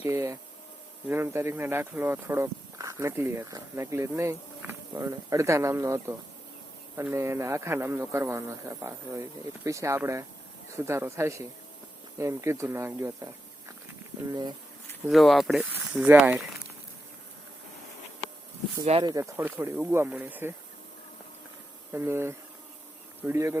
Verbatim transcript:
કે જન્મ તારીખનો દાખલો થોડોક નકલી હતો, નકલી જ નહીં પણ અડધા નામનો હતો અને એને આખા નામનો કરવાનો છે પાછો. એ પછી આપણે સુધારો થાય છે એમ કીધું નાખજો હતા. અને જો આપણે જાહેર જાહેર રીતે થોડી થોડી ઉગવા મળે છે. અને વિડીયો